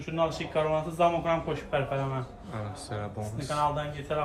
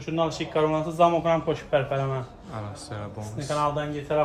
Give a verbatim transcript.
Şundan şık karolası, zamokran koşup perpeleme. Ara, será bom. Esse canal da